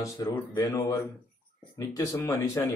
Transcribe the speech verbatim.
root बे no वर्ग नीचे सम में निशानी